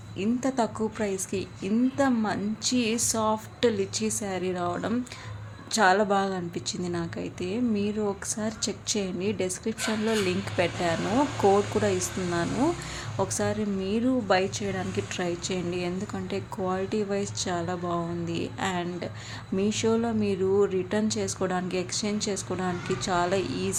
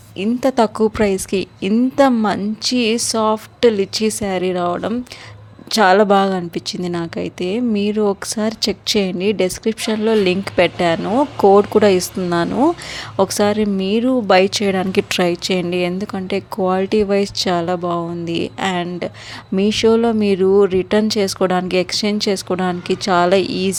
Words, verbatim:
ఇంత తక్కువ ప్రైస్కి ఇంత మంచి సాఫ్ట్ లిచీ శారీ రావడం చాలా బాగా అనిపించింది నాకైతే. మీరు ఒకసారి చెక్ చేయండి, డిస్క్రిప్షన్లో లింక్ పెట్టాను, కోడ్ కూడా ఇస్తున్నాను. ఒకసారి మీరు బై చేయడానికి ట్రై చేయండి, ఎందుకంటే క్వాలిటీ వైజ్ చాలా బాగుంది. అండ్ మీషోలో మీరు రిటర్న్ చేసుకోవడానికి, ఎక్స్చేంజ్ చేసుకోవడానికి చాలా ఈజీ.